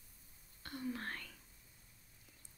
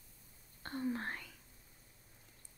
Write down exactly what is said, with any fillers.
Oh my.